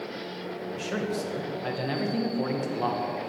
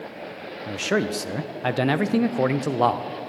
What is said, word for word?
I assure you, sir, I've done everything according to law.